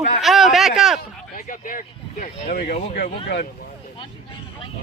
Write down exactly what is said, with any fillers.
Oh, back up. Back up, Derek. Derek. There we go. We're good. We're good.